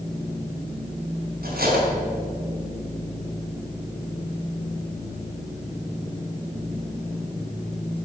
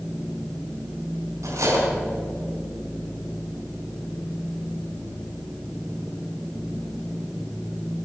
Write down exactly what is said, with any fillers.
(no speech)